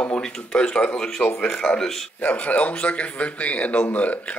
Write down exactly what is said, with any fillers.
Allemaal niet thuis laten als ik zelf wegga. Dus ja, we gaan Elmsdak even wegbrengen en dan uh, gaan